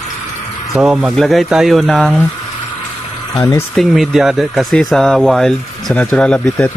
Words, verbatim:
So maglagay tayo ng uh, nesting media kasi sa wild, sa natural habitat